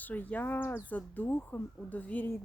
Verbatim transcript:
що я за духом у довірі